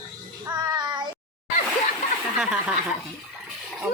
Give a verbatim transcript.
Hi!